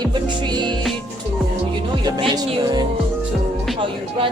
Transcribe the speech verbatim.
inventory to, you know, your menu, to how you run